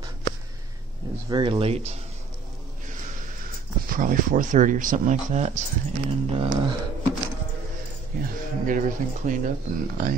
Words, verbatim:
It was very late, probably four thirty or something like that, and uh, yeah, get everything cleaned up, and I